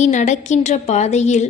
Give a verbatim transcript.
நீ நடக்கின்ற பாதையில்